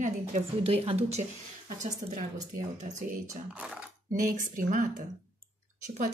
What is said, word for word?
dintre voi doi aduce această dragoste, ia uitați-o aici, neexprimată și poate